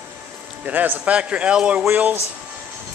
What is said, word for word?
It has the factory alloy wheels.